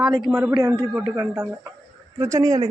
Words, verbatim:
நாளைக்கு மறுபடியும் என்ட்ரி போட்டுக்கன்ட்டாங்க. பிரச்சனையே இல்லை.